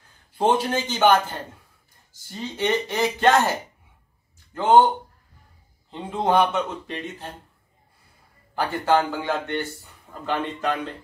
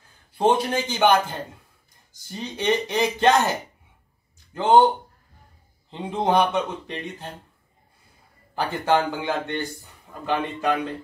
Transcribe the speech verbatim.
सोचने की बात है। सी ए ए क्या है? जो हिंदू वहां पर उत्पीड़ित है, पाकिस्तान, बांग्लादेश, अफगानिस्तान में